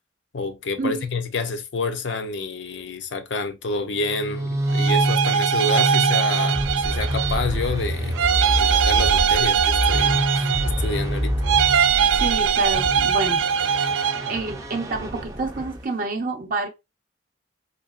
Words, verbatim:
o que parece que ni siquiera se esfuerzan y sacan todo bien, y eso hasta me hace dudar si sea, si sea capaz yo de, de sacar las materias que estoy estudiando ahorita. Sí, claro. Bueno, eh, en tan poquitas cosas que me dijo, varios